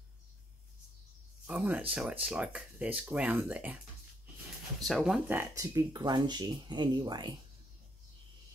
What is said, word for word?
I want it so it's like there's ground there. So I want that to be grungy anyway.